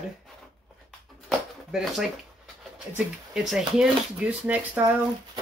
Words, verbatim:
But it's like, it's a, it's a hinged gooseneck style.